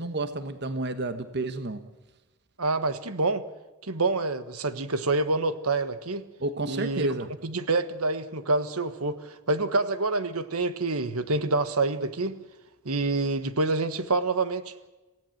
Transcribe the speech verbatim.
não gosta muito da moeda do peso, não. Ah, mas que bom, que bom é, essa dica sua aí, eu vou anotar ela aqui. Ou com certeza. E um feedback daí, no caso, se eu for. Mas no caso agora, amigo, eu tenho que, eu tenho que dar uma saída aqui e depois a gente se fala novamente.